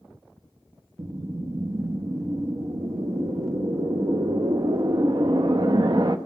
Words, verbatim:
(no speech)